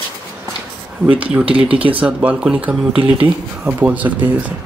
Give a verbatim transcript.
With utility के साथ, balcony कम utility आप बोल सकते हैं इसे।